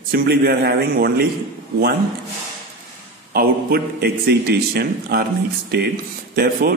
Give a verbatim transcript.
Simply we are having only one output excitation or next state. Therefore